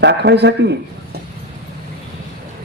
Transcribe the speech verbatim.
दाखवायसाठी